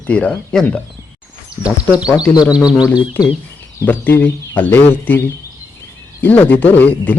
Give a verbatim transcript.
ತೀರಾ ಎಂದ. ಡಾಕ್ಟರ್ ಪಾಟೀಲರನ್ನು ನೋಡಲಿಕ್ಕೆ ಬರ್ತೀವಿ, ಅಲ್ಲೇ ಇರ್ತೀವಿ, ಇಲ್ಲದಿದ್ದರೆ ದಿನ